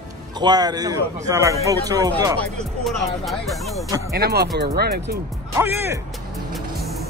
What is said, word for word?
Quiet as hell. Sound like a motor car. And that motherfucker running too. Oh yeah.